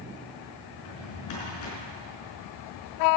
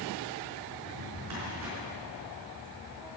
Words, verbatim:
(no speech)